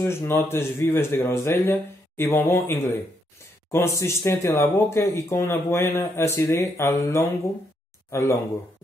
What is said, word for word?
notas vivas de groselha y bombón inglés, consistente en la boca y con una buena acidez al longo. Al longo.